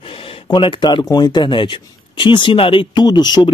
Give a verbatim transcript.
conectado com a internet. Te ensinarei tudo sobre